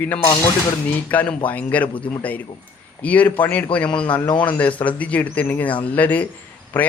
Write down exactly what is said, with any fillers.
പിന്നെ അങ്ങോട്ടും ഇങ്ങോട്ട് നീക്കാനും ഭയങ്കര ബുദ്ധിമുട്ടായിരിക്കും. ഈ ഒരു പണിയെടുക്കുമ്പോൾ നമ്മൾ നല്ലോണം എന്താ ശ്രദ്ധിച്ചെടുത്തിട്ടുണ്ടെങ്കിൽ നല്ലൊരു